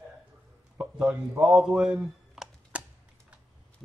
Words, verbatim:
Dougie Baldwin.